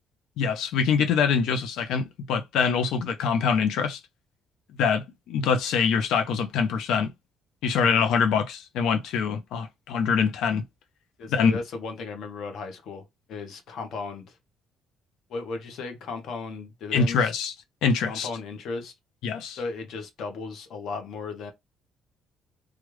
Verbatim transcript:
Yes, we can get to that in just a second, but then also the compound interest that, let's say your stock goes up ten percent. You started at a hundred bucks and went to a hundred and ten. That's, Then that's the one thing I remember about high school is compound. What would you say? Compound dividends, interest, interest. compound interest. Yes. So it just doubles a lot more than